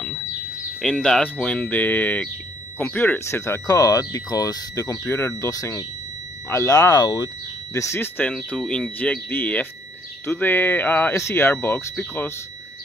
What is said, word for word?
And that's when the computer sets a code, because the computer doesn't allow the system to inject D F to the uh, S C R box, because